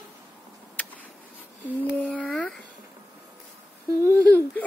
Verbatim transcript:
Yeah.